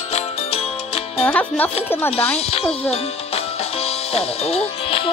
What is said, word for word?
I have nothing in my bank because um,